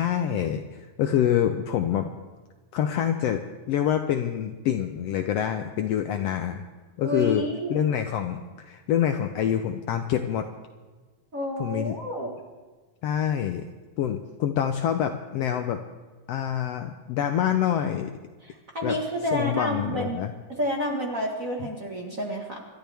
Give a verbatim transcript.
ใช่ก็คือผมแบบค่อนข้างจะเรียกว่าเป็นติ่งเลยก็ได้เป็นยูแอนนาก็คืออุ้ยเรื่องไหนของเรื่องไหนของไอยูผมตามเก็บหมดโอ้ผมมีใช่คุณคุณตองชอบแบบแนวแบบอ่าดราม่าหน่อยอันแบบนี้คือจะแนะทรงบังนำเป็นแบบนะจะแนะนำเป็น Life You Tangerine ใช่ไหมคะ